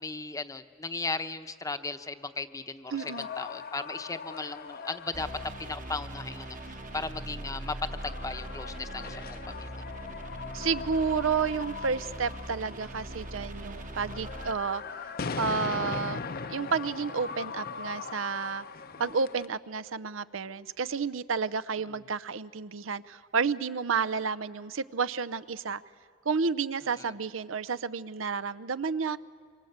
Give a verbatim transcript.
may ano, nangyayari yung struggle sa ibang kaibigan mo or sa ibang Mm. tao para mai-share mo man lang nung ano ba dapat ang pinakapangunahing ano, para maging, ah, mapatatag pa yung closeness ng isang magpamilya? Siguro yung first step talaga kasi diyan yung pagi ah, ah, yung pagiging open up nga sa pag-open up nga sa mga parents. Kasi hindi talaga kayo magkakaintindihan or hindi mo malalaman yung sitwasyon ng isa kung hindi niya Mm. sasabihin or sasabihin yung nararamdaman niya.